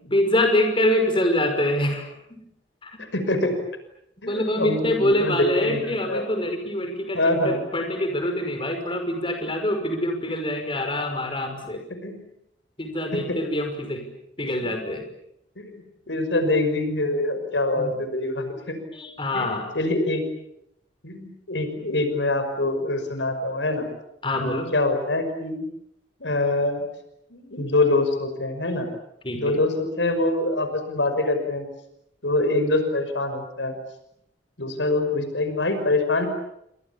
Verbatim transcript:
Pizza देखकर भी फिसल जाते हैं। मतलब हम इतने भोले वो भाले हैं कि लेकिन हमें तो लड़की वड़की का हाँ चक्कर हाँ। पड़ने की जरूरत ही नहीं भाई, थोड़ा पिज्जा खिला दो फिर भी हम पिघल जाएंगे आराम आराम से। पिज्जा देखकर भी हम फिसल पिघल जाते हैं। पिज्जा देख देख के क्या बात है तेरी बात। हाँ चलिए एक एक एक मैं आपको सुनाता हूँ, है ना। हाँ बोलो। क्या होता है कि अ, दो दोस्त होते हैं, है ना। ठीक दो है। दोस्त होते हैं, वो आपस में बातें करते हैं। तो एक दोस्त परेशान होता है, दूसरा दोस्त पूछता है कि भाई परेशान